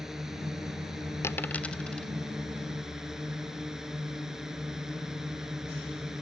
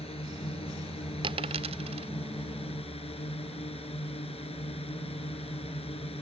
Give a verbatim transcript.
(no speech)